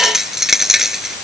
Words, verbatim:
(no speech)